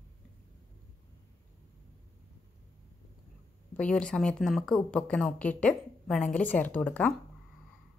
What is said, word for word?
അപ്പോൾ ഈ ഒരു സമയത്ത് നമുക്ക് ഉപ്പൊക്കെ നോക്കിയിട്ട് വേണമെങ്കിൽ ചേർത്ത് കൊടുക്കാം.